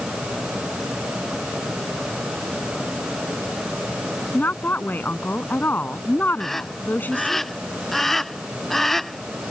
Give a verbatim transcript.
Not that way, Uncle, at all. Not at all. Though she's...